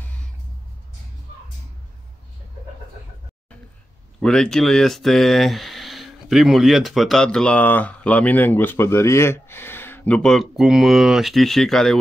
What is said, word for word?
Urechile este primul ied fătat la, la mine în gospodărie. După cum știți cei care